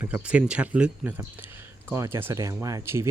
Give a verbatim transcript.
นะครับเส้นชัดลึกนะครับก็จะแสดงว่าชีวิต